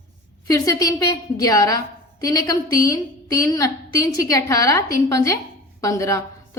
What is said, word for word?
फिर से तीन पे ग्यारह, तीन एकम तीन, तीन तीन छीके अठारह, तीन पंजे पंद्रह।